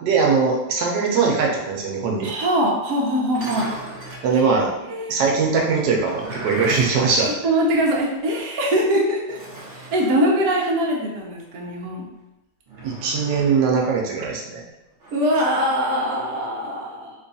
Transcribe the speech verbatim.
で、あの、さんかげつまえに帰ってきたんですよ、日本に。はあ、はあ、はあ、はあ。なんでまあ、最近宅にというか、結構いろいろ行きました。ちょっと待ってください。え、え、どのぐらい離れてたんですか、日本。いちねんななかげつぐらいですね。うわー。